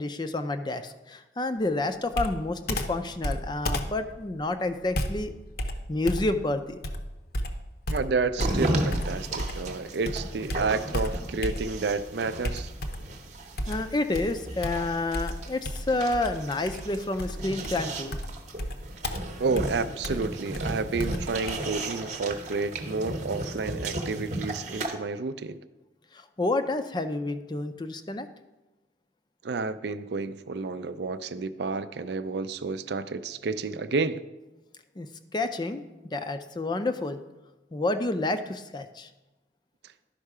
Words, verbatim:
dishes on my desk. And the rest of are mostly functional, uh, but not exactly museum worthy. Uh, that's still fantastic. Uh, it's the act of creating that matters. Uh, it is. Uh, it's a nice break from screen time too. Oh, absolutely. I have been trying to incorporate more offline activities into my routine. What else have you been doing to disconnect? I have been going for longer walks in the park and I've also started sketching again. Sketching, that's wonderful. What do you like to sketch?